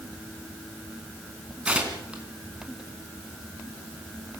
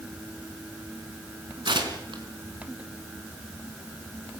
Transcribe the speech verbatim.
(no speech)